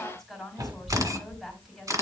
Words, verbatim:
parts got on his horse and rode back together